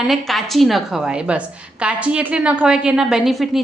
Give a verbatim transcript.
અને કાચી ન ખવાય. બસ કાચી એટલે ન ખવાય કે એના બેનિફિટની